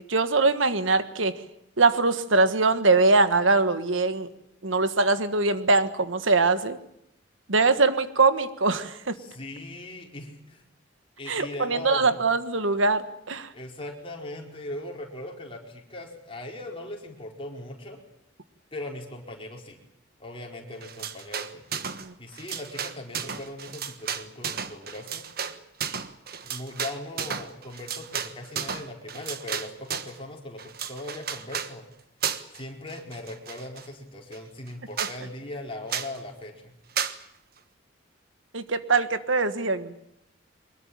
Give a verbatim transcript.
Yo solo imaginar que la frustración de vean, háganlo bien, no lo están haciendo bien, vean cómo se hace. Debe ser muy cómico, Sí, y, y, y de poniéndolos a nuevo, todos en su lugar. exactamente. Yo recuerdo que las chicas, a ellas no les importó mucho, pero a mis compañeros sí. Obviamente a mis compañeros sí. Y sí, las chicas también recuerdan esa situación con, con Gracia. Mu- Ya no converso con casi nadie en la primaria, pero las pocas personas con las que todavía converso siempre me recuerdan esa situación, sin importar el día, la hora o la fecha. ¿Y qué tal? ¿Qué te decían?